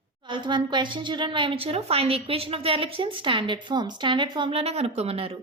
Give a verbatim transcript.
Twelfth one question చూడండి ఏమి ఇచ్చారు. Find the equation of the ellipse in standard form. Standard form లోనే కనుక్కోమన్నారు.